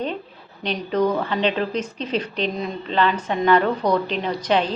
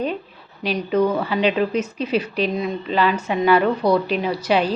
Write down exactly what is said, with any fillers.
నేను two hundred రూపీస్కి fifteen plants అన్నారు, ఫోర్టీన్ వచ్చాయి.